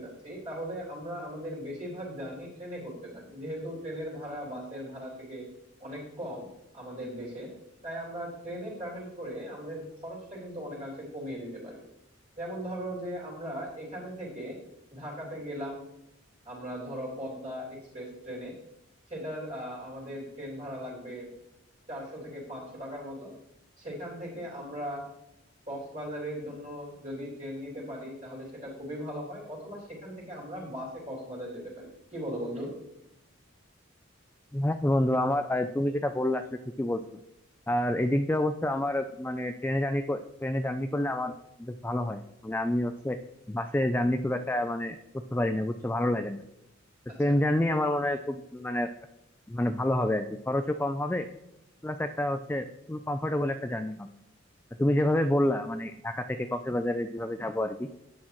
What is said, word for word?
যাচ্ছি, তাহলে আমরা আমাদের বেশিরভাগ জার্নি ট্রেনে করতে থাকি। যেহেতু ট্রেনের ভাড়া বাসের ভাড়া থেকে অনেক কম আমাদের দেশে, তাই আমরা ট্রেনে ট্রাভেল করে আমাদের খরচটা কিন্তু অনেকাংশে কমিয়ে দিতে পারি। যেমন ধরো যে আমরা এখান থেকে ঢাকাতে গেলাম, আমরা ধরো পদ্মা এক্সপ্রেস ট্রেনে, সেটার আমাদের ট্রেন ভাড়া লাগবে চারশো থেকে পাঁচশো টাকার মতো। সেখান থেকে আমরা কক্সবাজারের জন্য যদি ট্রেন নিতে পারি তাহলে সেটা খুবই ভালো হয়, অথবা সেখান থেকে আমরা বাসে কক্সবাজার যেতে পারি। কি বলো বন্ধু? হ্যাঁ বন্ধু, আমার আহ, তুমি যেটা বললে আসলে ঠিকই বলছো। আর এদিক দিয়ে অবশ্য আমার মানে ট্রেনে জার্নি ট্রেনে জার্নি করলে আমার বেশ ভালো হয়। মানে আমি হচ্ছে বাসে জার্নি খুব একটা মানে করতে পারি না, বুঝছো, ভালো লাগে না। তো আচ্ছা। ট্রেন জার্নি আমার মনে হয় খুব মানে মানে ভালো হবে আর কি, খরচও কম হবে, প্লাস একটা হচ্ছে খুব কমফোর্টেবল একটা জার্নি হবে। আর তুমি যেভাবে বললা মানে ঢাকা থেকে কক্সবাজারে যেভাবে যাবো আর কি,